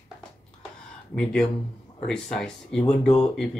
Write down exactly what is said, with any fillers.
medium resize. Even though if